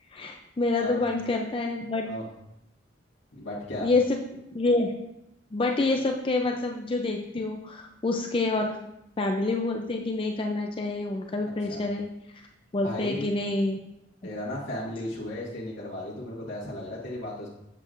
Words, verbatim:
मेरा तो मन करता है बट ये सब ये बट ये सब के मतलब जो देखती हूँ उसके, और फैमिली बोलते हैं कि नहीं करना चाहिए, उनका भी प्रेशर है, बोलते हैं कि नहीं।